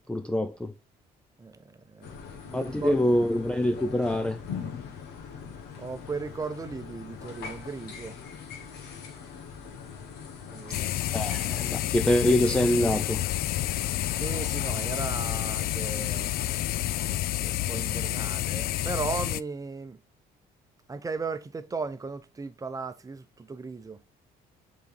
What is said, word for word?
purtroppo. Infatti devo, dovrei recuperare. Ho quel ricordo lì di, di Torino, grigio. Eh, ma che periodo sei andato? Sì, sì, no, era anche un po' invernale, però mi... anche a livello architettonico, no? Tutti i palazzi, tutto grigio.